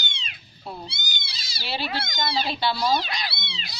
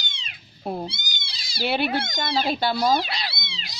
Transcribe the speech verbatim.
Oh. Very good siya. Nakita mo?